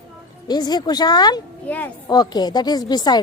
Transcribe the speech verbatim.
Is he Kushal? Yes. Okay, that is beside.